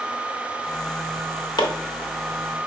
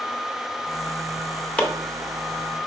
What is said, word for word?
(no speech)